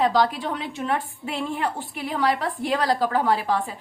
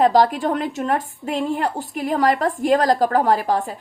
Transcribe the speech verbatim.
बाकी जो हमने चुनट्स देनी है उसके लिए हमारे पास ये वाला कपड़ा हमारे पास है।